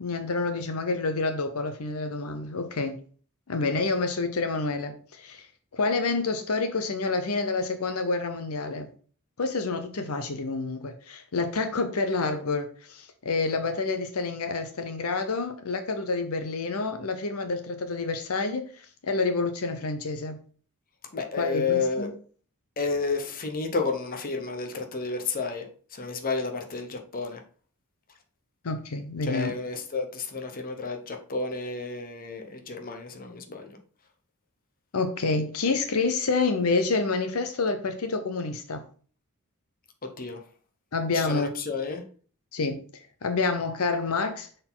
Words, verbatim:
Niente, non lo dice, magari lo dirà dopo alla fine delle domande. Ok, va bene, io ho messo Vittorio Emanuele. Quale evento storico segnò la fine della seconda guerra mondiale? Queste sono tutte facili comunque. L'attacco a Pearl Harbor, eh, la battaglia di Stalin- Stalingrado, la caduta di Berlino, la firma del Trattato di Versailles e la Rivoluzione francese. Beh, Quale di queste? eh, è finito con una firma del Trattato di Versailles, se non mi sbaglio, da parte del Giappone. Ok, vediamo. Cioè è stata, è stata una firma tra Giappone e Germania, se non mi sbaglio. Ok, chi scrisse invece il manifesto del Partito Comunista? Oddio, ci sono le Abbiamo, opzioni? sì, abbiamo Karl Marx,